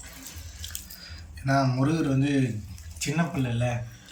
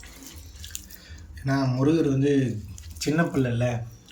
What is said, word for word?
ஏன்னா முருகர் வந்து சின்ன பிள்ளை இல்லை,